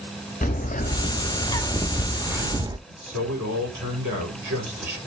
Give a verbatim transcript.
So it all turned out just as